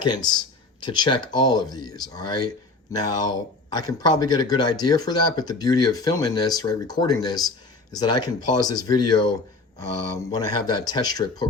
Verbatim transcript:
seconds to check all of these, all right? Now, I can probably get a good idea for that, but the beauty of filming this, right, recording this, is that I can pause this video um, when I have that test strip put